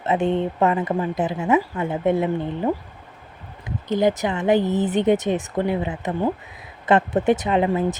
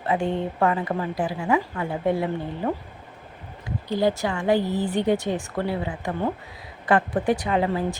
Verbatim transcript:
అది పానకం అంటారు కదా, అలా బెల్లం నీళ్ళు. ఇలా చాలా ఈజీగా చేసుకునే వ్రతము, కాకపోతే చాలా మంచి